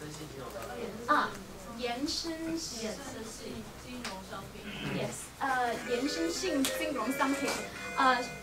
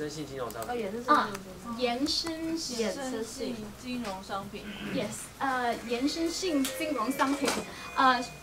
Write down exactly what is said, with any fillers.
生性金融商品。啊，延伸性金融商品。Yes， 呃，延伸性金融商品，呃，